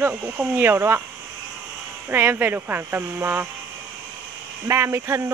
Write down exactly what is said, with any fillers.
Lượng cũng không nhiều đâu ạ. Hôm nay em về được khoảng tầm uh, ba mươi thân thôi.